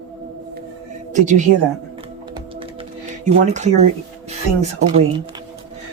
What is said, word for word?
Did you hear that? You want to clear things away.